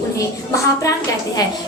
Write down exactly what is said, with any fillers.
उन्हें महाप्राण कहते हैं।